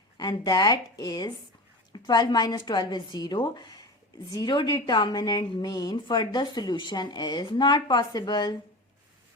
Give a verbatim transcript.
and that is twelve minus twelve is zero. Zero determinant means further solution is not possible.